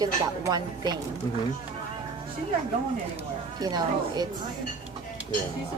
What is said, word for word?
just that one thing. Mm-hmm. She's not going anywhere. You know, it's... Yeah.